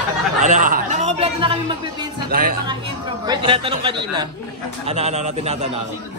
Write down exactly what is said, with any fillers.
Ano? Nakakompleto na kami magpipinsan ng mga introvert. Wait, tinatanong kanina. Ano, ano, ano, tinatanong?